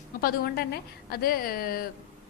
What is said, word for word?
അപ്പോൾ അതുകൊണ്ട് തന്നെ അത്